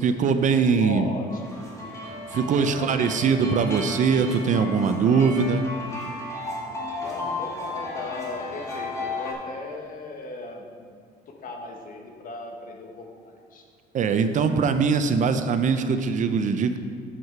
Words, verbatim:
Ficou bem... Ficou esclarecido para você? Tu tem alguma dúvida? Tocar mais ele para aprender um pouco mais. É, então para mim, assim, basicamente o que eu te digo, Didi,